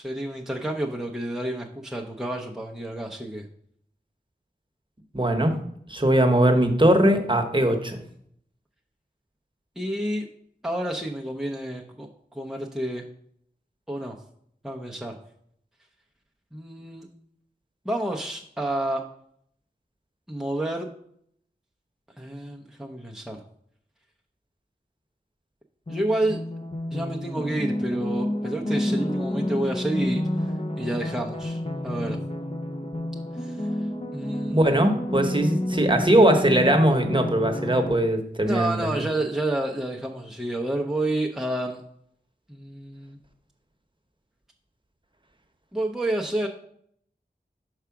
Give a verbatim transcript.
Sería un intercambio, pero que le daría una excusa a tu caballo para venir acá, así que... Bueno, yo voy a mover mi torre a E ocho. Y ahora sí me conviene co- comerte o no. Vamos a pensar. Mm, vamos a mover. eh, déjame pensar. Yo igual ya me tengo que ir, pero, pero este es el último momento que voy a hacer y, y ya dejamos. A ver. Mm, Bueno, pues sí, sí, así o aceleramos. No, pero acelerado puede terminar no, en no, ya, la- ya la, la dejamos así. A ver, voy a. mm, voy, voy a hacer.